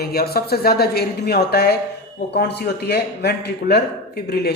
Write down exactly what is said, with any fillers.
और सबसे ज़्यादा जो एरिथमिया होता है वो कौन सी होती है, वेंट्रिकुलर फिब्रिलेशन।